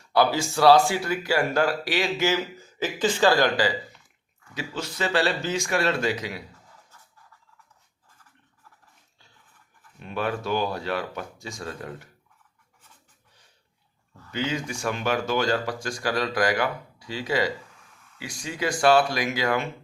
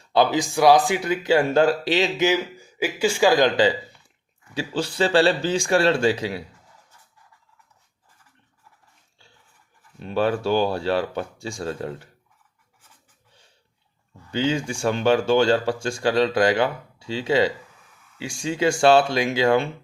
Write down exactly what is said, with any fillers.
अब इस राशि ट्रिक के अंदर एक गेम इक्कीस का रिजल्ट है, लेकिन उससे पहले बीस का रिजल्ट देखेंगे। नवंबर दो हजार पच्चीस रिजल्ट, बीस दिसंबर दो हजार पच्चीस का रिजल्ट रहेगा। ठीक है, इसी के साथ लेंगे हम